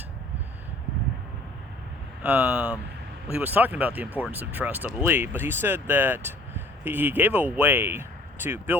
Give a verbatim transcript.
um, he was talking about the importance of trust, I believe, but he said that he, he gave a way to build